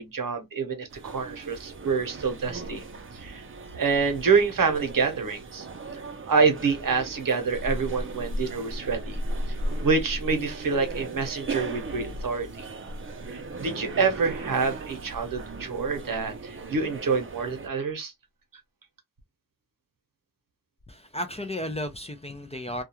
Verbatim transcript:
job even if the corners were, were still dusty. And during family gatherings, I'd be asked to gather everyone when dinner was ready, which made me feel like a messenger with great authority. Did you ever have a childhood chore that you enjoyed more than others? Actually, I love sweeping the yard.